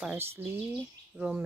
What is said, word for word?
parsley, romaine.